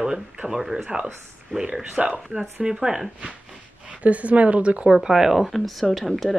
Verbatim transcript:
I would come over to his house later. So that's the new plan. This is my little decor pile. I'm so tempted.